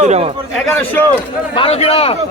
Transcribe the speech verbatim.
এগারোশো বারো কিলো